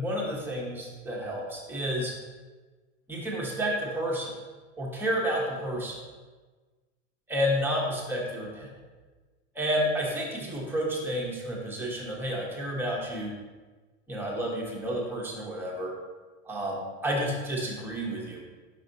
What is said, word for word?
One of the things that helps is you can respect the person or care about the person and not respect their opinion. And I think if you approach things from a position of, hey, I care about you, you know, I love you if you know the person or whatever, um, I just disagree with you